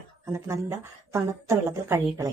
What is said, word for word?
എന്നിട്ട് നല്ല തണുത്ത വെള്ളത്തിൽ കഴുകിക്കളയും.